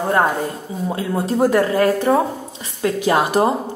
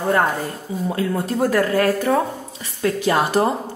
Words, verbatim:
lavorare il motivo del retro specchiato